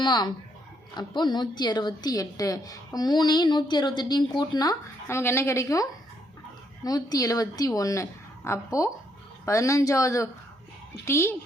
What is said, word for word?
அப்போது நூற்றி அறுபத்தி எட்டு. இப்போ மூணையும் நூற்றி அறுபத்தெட்டையும் கூட்டினா நமக்கு என்ன கிடைக்கும்? நூற்றி எழுபத்தி ஒன்று. அப்போது பதினஞ்சாவது டி